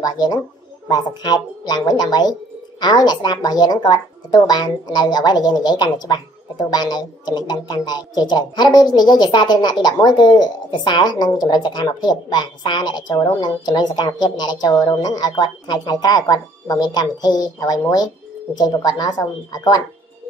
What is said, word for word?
របស់យើងហ្នឹងបាទសង្ខេបឡើងវិញដើម្បីឲ្យអ្នកស្ដាប់របស់យើងហ្នឹងគាត់ទទួលបាននៅអ្វីដែលយើងនិយាយកាន់តែច្បាស់ទទួលបាននៅចំណេះដឹងកាន់តែជ្រាលជ្រៅហើយរបៀបនិយាយជាសាធារណៈទីដប់មួយគឺសរសើរនិងជំរុញសកម្មភាពបាទសរសើរអ្នកដែលចូលរួមនិងជំរុញសកម្មភាពអ្នកដែលចូលរួមហ្នឹងឲ្យគាត់ថ្ងៃថ្ងៃក្រោយឲ្យគាត់បើមានកម្មវិធីអ្វីមួយអញ្ជើញពួកគាត់មកសូមឲ្យគាត់